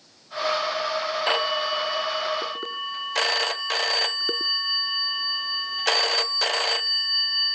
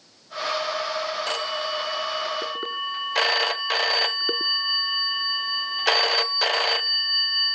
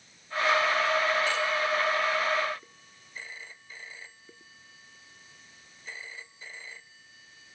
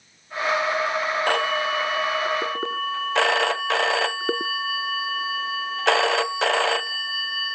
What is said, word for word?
(no speech)